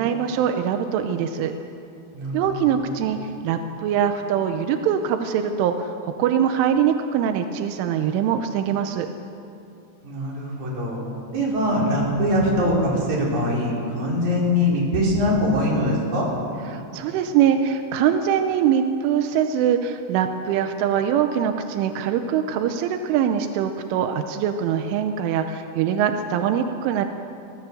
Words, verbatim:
ない場所を選ぶといいです。容器の口にラップや蓋を緩くかぶせると、ホコリも入りにくくなり、小さな揺れも防げます。なるほど。では、ラップや蓋をかぶせる場合、完全に密閉しない方がいいのですか？そうですね。完全に密封せず、ラップや蓋は容器の口に軽くかぶせるくらいにしておくと、圧力の変化や揺れが伝わりにくくなり